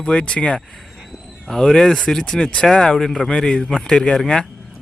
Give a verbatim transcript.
போயிடுச்சுங்க. அவரே சிரிச்சுன்னுச்சா அப்படின்ற மாரி இது பண்ணிட்டு இருக்காருங்க.